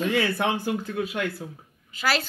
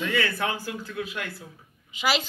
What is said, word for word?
To nie, Samsung, tylko Samsung. Samsung.